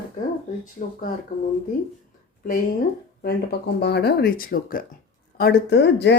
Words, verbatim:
Rich லுக்காக இருக்குது. முந்தி பிளெயின், ரெண்டு பக்கம் பார்டர், ரிச் லுக்கு. அடுத்து ஜே